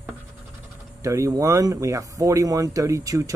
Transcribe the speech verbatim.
thirty-one. We got forty-one, thirty-two,